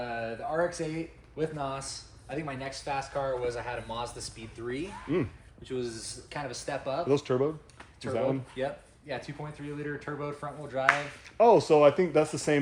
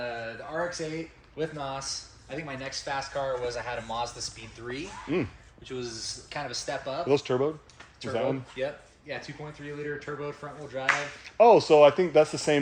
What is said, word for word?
Uh, the R X eight with N O S. I think my next fast car was I had a Mazda Speed three, mm. which was kind of a step up. Are those turbo? Turbo. Yep. Yeah, two point three liter turbo front wheel drive. Oh, so I think that's the same